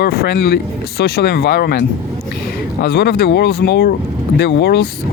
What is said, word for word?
friendly social environment. As one of the world's more the world's